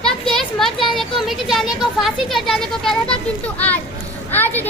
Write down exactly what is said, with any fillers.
तब देश मर जाने को, मिट जाने को, फांसी चढ़ जाने को कह रहा था, किंतु आज आज